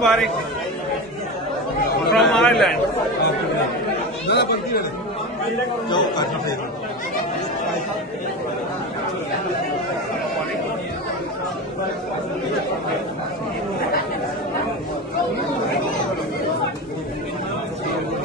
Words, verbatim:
From Ireland.